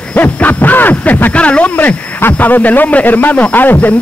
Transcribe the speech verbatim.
es capaz de sacar al hombre hasta donde el hombre, hermano, ha descendido.